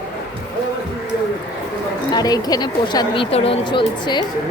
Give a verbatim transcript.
আর এইখানে প্রসাদ বিতরণ চলছে।